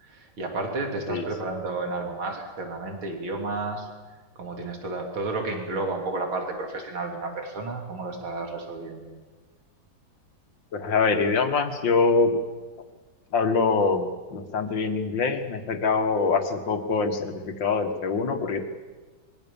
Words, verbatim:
Y aparte, ¿te estás Sí. preparando en algo más externamente, idiomas? ¿Cómo tienes todo, todo lo que engloba un poco la parte profesional de una persona? ¿Cómo lo estás resolviendo? Pues a ver, idiomas, yo hablo bastante bien inglés. Me he sacado hace poco el certificado del C uno porque